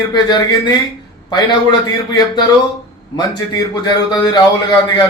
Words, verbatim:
తీర్పే జరిగింది, పైన కూడా తీర్పు చెప్తారు, మంచి తీర్పు జరుగుతుంది. రాహుల్ గాంధీ గారు